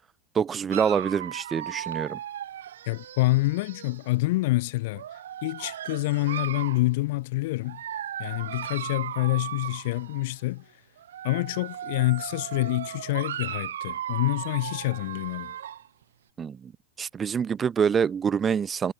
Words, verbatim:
dokuz bile alabilirmiş diye düşünüyorum. Ya puanından çok adını da mesela ilk çıktığı zamanlar ben duyduğumu hatırlıyorum. Yani birkaç yer paylaşmıştı, şey yapmıştı. Ama çok yani kısa süreli iki üç aylık bir hype'tı. Ondan sonra hiç adını duymadım. Hmm. İşte bizim gibi böyle gurme insan